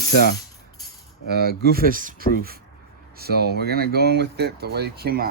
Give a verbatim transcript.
It's uh, uh, Goofus proof. So we're gonna go in with it the way it came out.